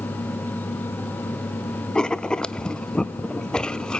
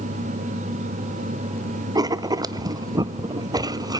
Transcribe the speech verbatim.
(no speech)